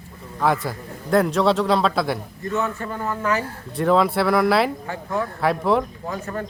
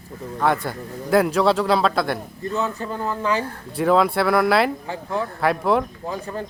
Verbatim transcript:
আচ্ছা দেন, যোগাযোগ নাম্বারটা দেন। Zero one seven one nine zero one seven one nine five four five four one seven